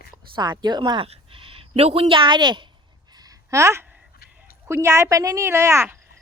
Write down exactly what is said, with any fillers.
ศาสตร์เยอะมากดูคุณยายดิฮะคุณยายไปในนี่เลยอ่ะ